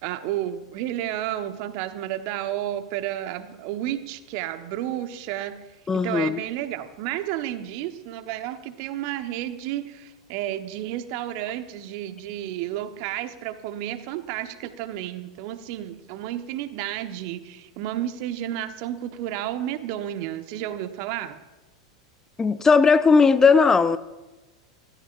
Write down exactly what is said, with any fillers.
a- o Rei Leão, o Fantasma da Ópera, a Witch, que é a bruxa. Então é Aham. bem legal. Mas além disso, Nova York tem uma rede é, de restaurantes, de, de locais para comer fantástica também. Então, assim, é uma infinidade, uma miscigenação cultural medonha. Você já ouviu falar? Sobre a comida, não.